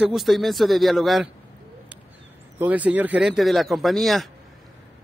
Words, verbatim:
Gusto inmenso de dialogar con el señor gerente de la compañía.